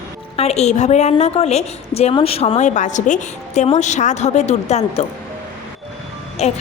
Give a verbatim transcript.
আর এইভাবে রান্না করলে যেমন সময় বাঁচবে তেমন স্বাদ হবে দুর্দান্ত।